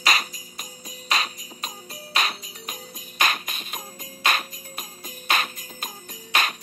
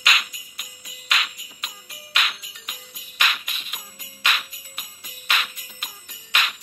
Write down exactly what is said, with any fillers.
(no speech)